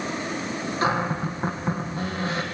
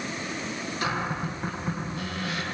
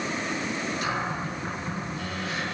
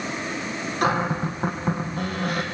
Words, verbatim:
(no speech)